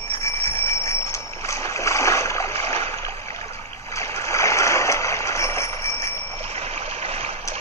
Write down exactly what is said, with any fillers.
(no speech)